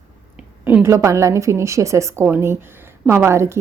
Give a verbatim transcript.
ఇంట్లో పనులన్నీ ఫినిష్ చేసేసుకొని మా వారికి